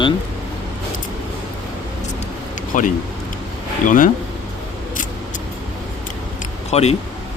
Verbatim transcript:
커리, 이거는 커리